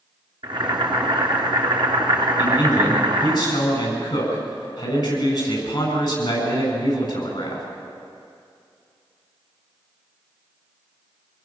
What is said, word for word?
In England, Wheatstone and Cooke had introduced a ponderous magnetic needle telegraph.